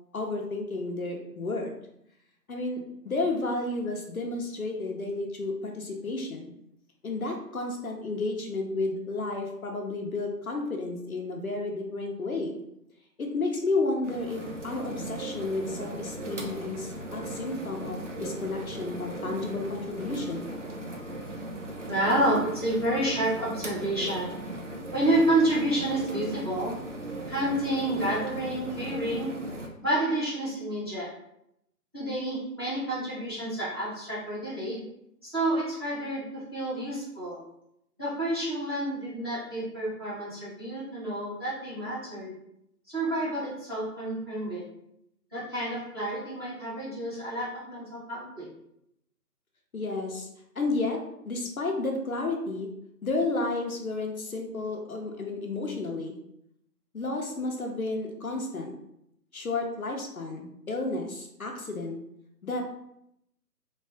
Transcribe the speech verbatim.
overthinking their worth. I mean, their value was demonstrated daily through participation. And that constant engagement with life probably built confidence in a very different way. It makes me wonder if our obsession with self esteem is a symptom of disconnection or tangible contribution. Well, it's a very sharp observation. When your contribution is visible, hunting, gathering, caring, validation is immediate. Today, many contributions are abstract or delayed, so it's harder to feel useful. The first human did not need performance review to know that they mattered. Survival itself confirmed it. That kind of clarity might have reduced a lot of mental conflict. Yes, and yet, despite that clarity, their lives weren't simple, um, I mean, emotionally. Loss must have been constant. Short lifespan, illness, accident. That